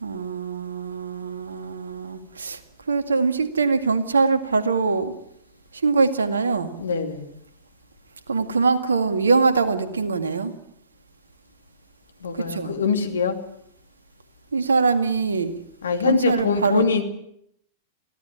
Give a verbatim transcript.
어, 그래서 음식 때문에 경찰을 바로 신고했잖아요. 네. 그러면 그만큼 위험하다고 느낀 거네요. 뭐가요? 그쵸? 그 음식이요? 이 사람이 아, 현재 본, 본인